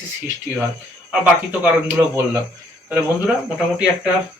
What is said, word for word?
সৃষ্টি হয়, আর বাকি তো কারণগুলো বললাম। তাহলে বন্ধুরা মোটামুটি একটা